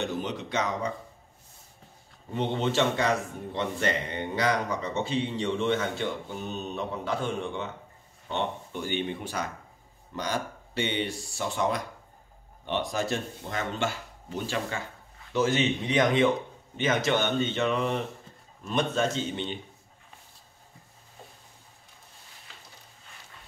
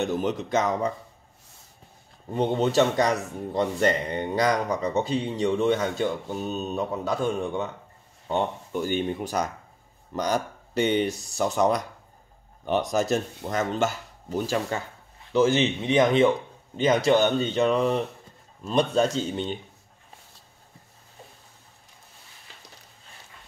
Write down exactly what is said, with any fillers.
đổi mới cực cao các bác. Mua bốn trăm k còn rẻ ngang, hoặc là có khi nhiều đôi hàng chợ còn nó còn đắt hơn rồi các bác. Đó, tội gì mình không xài. Mã T sáu sáu này. Đó, size chân một hai bốn ba, bốn trăm k. Tội gì mình đi hàng hiệu, đi hàng chợ làm gì cho nó mất giá trị mình đi.